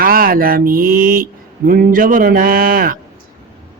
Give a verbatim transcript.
আলামি নুন জবর না